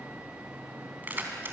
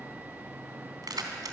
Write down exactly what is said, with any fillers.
(no speech)